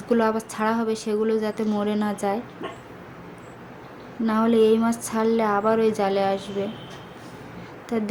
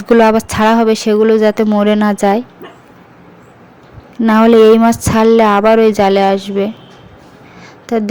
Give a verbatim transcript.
মাছগুলো আবার ছাড়া হবে সেগুলো যাতে মরে না যায়, না হলে এই মাছ ছাড়লে আবার ওই জালে আসবে।